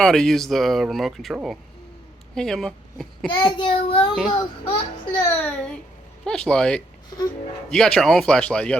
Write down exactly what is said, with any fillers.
How to use the uh, remote control. Hey, Emma. That's a remote flashlight. Flashlight? You got your own flashlight. You got